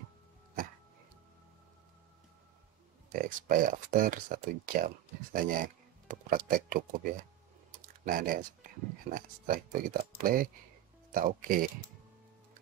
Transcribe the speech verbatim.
expire after satu jam biasanya untuk praktek cukup ya. Nah, nah setelah itu kita play, kita oke okay.